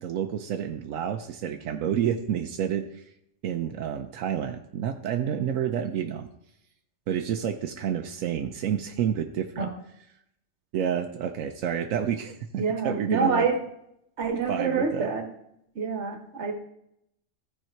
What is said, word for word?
the locals said it in Laos, they said it in Cambodia, and they said it in um, Thailand. Not, I never heard that in Vietnam, but it's just like this kind of saying, same, same, but different. Oh. Yeah. Okay. Sorry. I thought we. Yeah. I thought we were no, I. I never heard that. that. Yeah. I.